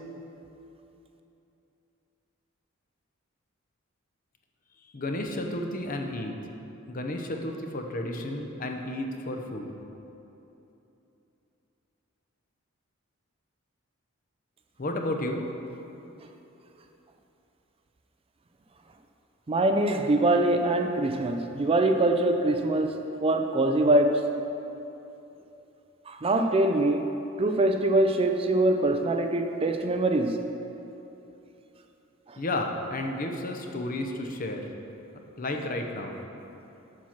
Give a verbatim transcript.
Ganesh Chaturthi and Eid. Ganesh Chaturthi for tradition and Eid for food. What about you? Mine is Diwali and Christmas. Diwali culture, Christmas for cozy vibes. Now tell me, true festival shapes your personality, taste memories. Yeah, and gives us stories to share, like right now.